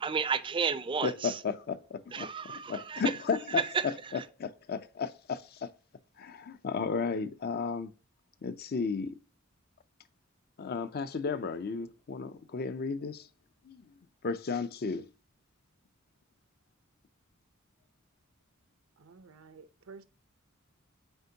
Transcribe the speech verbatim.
I mean, I can once. All right. Um, let's see. Uh, Pastor Deborah, you want to go ahead and read this? First John two. All right. First